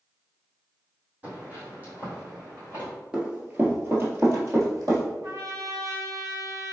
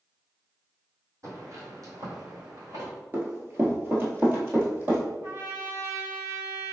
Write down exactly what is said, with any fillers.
(no speech)